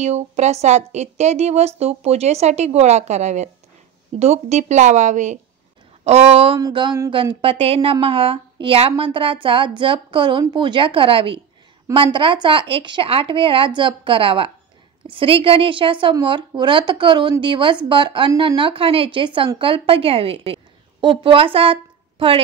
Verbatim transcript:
तीळ, प्रसाद इत्यादी वस्तू पूजेसाठी गोळा कराव्यात. धूप दीप लावावे. ओम गंग गणपते नमः या मंत्राचा जप करून पूजा करावी. मंत्राचा एकशे आठ वेळा जप करावा. श्री गणेशासमोर व्रत करून दिवसभर अन्न न खाण्याचे संकल्प घ्यावे. उपवासात फळे